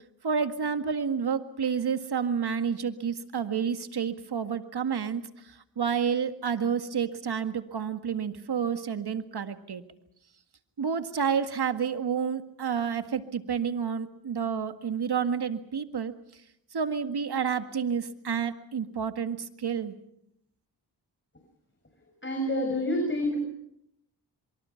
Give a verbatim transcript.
For example, in workplaces, some manager gives a very straightforward commands while others takes time to compliment first and then correct it. Both styles have their own uh, effect depending on the environment and people. So maybe adapting is an important skill. And uh, do you think